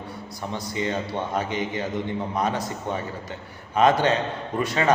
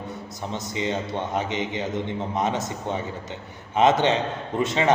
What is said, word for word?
ಸಮಸ್ಯೆ ಅಥವಾ ಹಾಗೆ ಹೀಗೆ ಅದು ನಿಮ್ಮ ಮಾನಸಿಕವಾಗಿರುತ್ತೆ. ಆದರೆ ವೃಷಣ